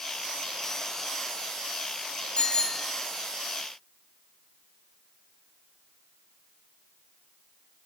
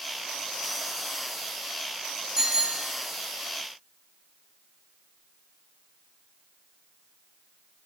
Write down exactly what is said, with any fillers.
(no speech)